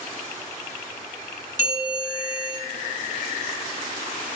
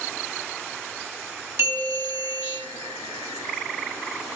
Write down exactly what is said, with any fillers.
(no speech)